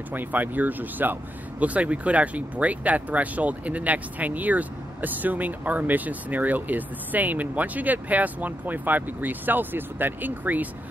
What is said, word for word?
twenty-five years or so. Looks like we could actually break that threshold in the next ten years, assuming our emission scenario is the same. And once you get past one point five degrees Celsius with that increase,